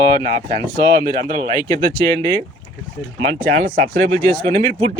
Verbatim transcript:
నా ఫ్రెండ్స్ మీరు అందరూ లైక్ అయితే చేయండి, మన ఛానల్ సబ్స్క్రైబ్ చేసుకోండి. మీరు పుట్టి